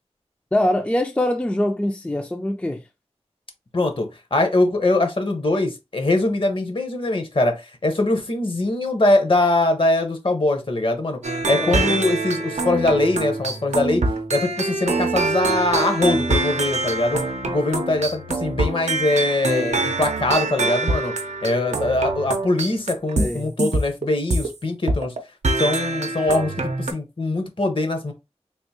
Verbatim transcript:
Da hora. E a história do jogo em si, é sobre o quê? Pronto. A, eu, eu- a história do dois, resumidamente, bem resumidamente, cara, é sobre o finzinho da, da, da era dos cowboys, tá ligado, mano? É quando esses, os foras da lei, né, os famosos foras da lei, já estão, tipo assim, sendo caçados a, a rodo pelo governo, tá ligado? O governo tá, já tá, tipo assim, bem mais é, emplacado, tá ligado, mano? É, a, a- a polícia, como, como um Sei. todo, né, F B I, os Pinkertons, são, são órgãos que, tipo assim, com muito poder nas mãos.